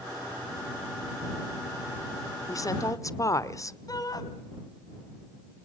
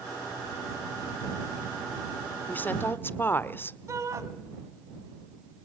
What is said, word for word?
He sent out spies.